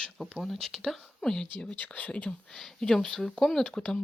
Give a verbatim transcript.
Попоночки, да? Моя девочка. Все, идем. Идем в свою комнатку. Там